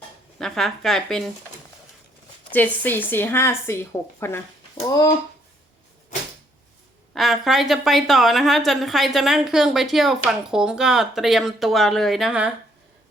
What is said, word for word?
นะคะกลายเป็นเจ็ดสี่สี่ห้าสี่หกพนะโอ้อ่าใครจะไปต่อนะคะจะใครจะนั่งเครื่องไปเที่ยวฝั่งโขงก็เตรียมตัวเลยนะคะ